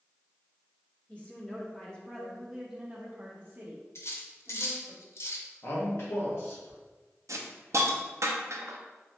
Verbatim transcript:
He soon notified his brother, who lived in another part of the city, and both took I'm Clasp.